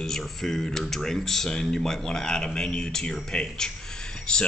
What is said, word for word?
or food or drinks, and you might want to add a menu to your page. So